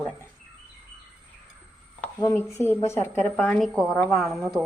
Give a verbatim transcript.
അപ്പോൾ മിക്സ് ചെയ്യുമ്പോൾ ശർക്കരപ്പാനി കുറവാണെന്ന് തോന്നുന്നു.